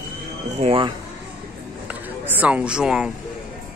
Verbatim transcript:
Rua São João.